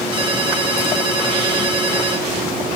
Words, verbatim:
(no speech)